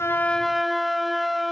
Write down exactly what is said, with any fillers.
(no speech)